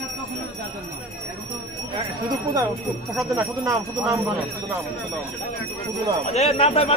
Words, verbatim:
শুধু প্রসাদ না, শুধু নাম, শুধু নাম, শুধু নাম, শুধু নাম, শুধু নাম।